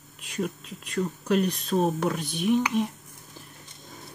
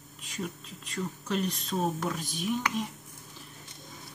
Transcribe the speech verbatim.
Чё-чё-чё, колесо Борзини.